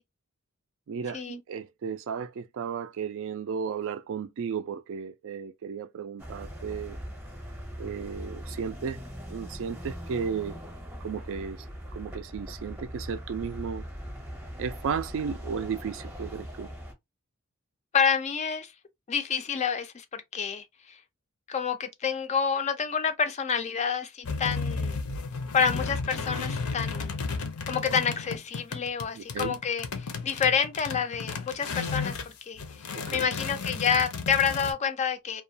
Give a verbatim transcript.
Mira, Sí, este, sabes que estaba queriendo hablar contigo porque eh, quería preguntarte, eh, ¿sientes, mm, sientes que como que, es- como que si sientes que ser tú mismo es fácil o es difícil? ¿Qué crees tú? para mí es difícil a veces porque como que tengo no tengo una personalidad así tan, para muchas personas tan, como que tan accesible o así ¿Ok? como que diferente a la de muchas personas, porque Ok. me imagino que ya te habrás dado cuenta de que